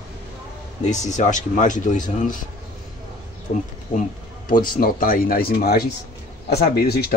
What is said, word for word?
nesses, eu acho que mais de dois anos, como, como pode-se notar aí nas imagens, as abelhas estão